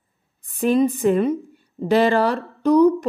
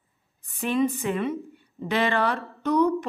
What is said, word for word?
Since there are two